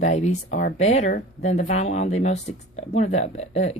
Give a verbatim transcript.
babies are better than the vinyl on the most, one of the uh,